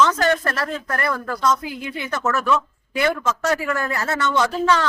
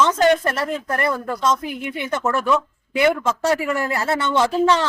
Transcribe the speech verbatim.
Sponsors ಎಲ್ಲರೂ ಇರ್ತಾರೆ, ಒಂದು ಕಾಫಿ ಗೀಫಿ ಅಂತ ಕೊಡೋದು. ದೇವ್ರ ಭಕ್ತಾದಿಗಳಲ್ಲಿ ಅಲ್ಲ, ನಾವು ಅದನ್ನ